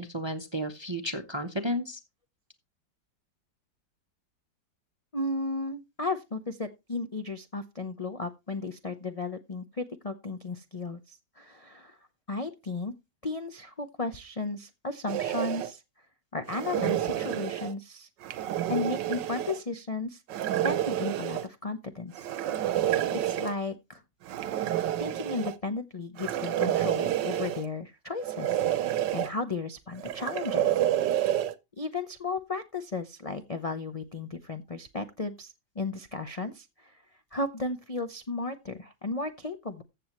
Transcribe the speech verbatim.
influence their future confidence? Mm, I've noticed that teenagers often glow up when they start developing critical thinking skills. I think teens who questions assumptions or analyze situations and make informed decisions tend to gain a lot of confidence. It's like thinking independently gives them control over their choices and how they respond to challenges. Even small practices like evaluating different perspectives in discussions help them feel smarter and more capable.